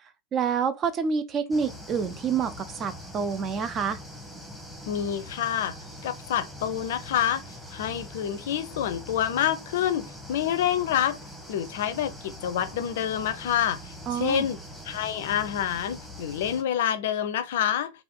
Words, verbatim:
แล้วพอจะมีเทคนิคอื่นที่เหมาะกับสัตว์โตไหมอะคะมีค่ะกับสัตว์โตนะคะให้พื้นที่ส่วนตัวมากขึ้นไม่เร่งรัดหรือใช้แบบกิจวัตรเดิมๆอะค่ะอ๋อเช่นให้อาหารหรือเล่นเวลาเดิมนะคะ